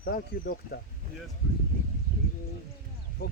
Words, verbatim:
Thank you, doctor. Yes, please.